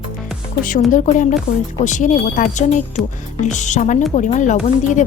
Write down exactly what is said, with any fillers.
খুব সুন্দর করে আমরা কষিয়ে নেব। তার জন্য একটু সামান্য পরিমাণ লবণ দিয়ে দেব